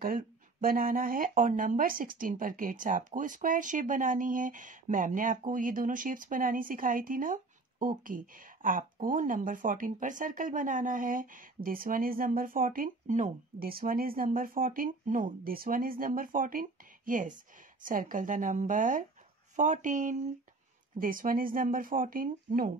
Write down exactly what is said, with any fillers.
Circle बनाना है और number sixteen पर किड्स आपको स्क्वायर शेप बनानी है। मैम ने आपको ये दोनों शेप्स बनानी सिखाई थी ना। Okay okay. आपको नंबर फोर्टीन पर सर्कल बनाना है। This one is number fourteen, no this one is number fourteen, no this one is number fourteen, yes circle the number fourteen. This one is number fourteen, no